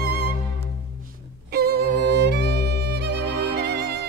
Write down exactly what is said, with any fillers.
(no speech)